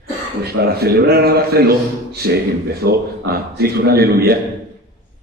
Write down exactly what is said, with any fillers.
Pues para celebrar a Barceló se empezó a, se hizo una aleluya